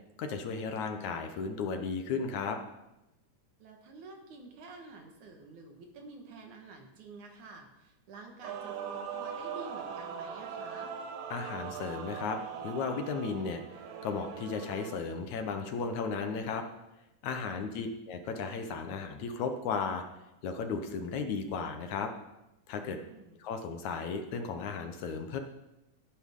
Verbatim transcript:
ก็จะช่วยให้ร่างกายฟื้นตัวดีขึ้นครับแล้วถ้าเลือกกินแค่อาหารเสริมหรือวิตามินแทนอาหารจริงอะค่ะร่างกายจะฟื้นตัวได้ดีเหมือนกันไหมอะคะอาหารเสริมนะครับหรือว่าวิตามินเนี่ยก็เหมาะที่จะใช้เสริมแค่บางช่วงเท่านั้นนะครับอาหารจริงเนี่ยก็จะให้สารอาหารที่ครบกว่าแล้วก็ดูดซึมได้ดีกว่านะครับถ้าเกิดข้อสงสัยเรื่องของอาหารเสริมเพิ่ม